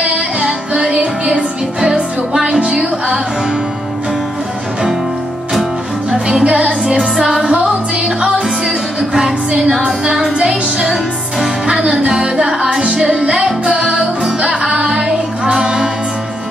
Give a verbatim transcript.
But it gives me thrills to wind you up. My fingertips are holding on to the cracks in our foundations, and I know that I should let go, but I can't.